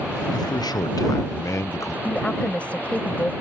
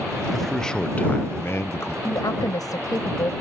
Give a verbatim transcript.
After a short time, the man declared, "The alchemists are capable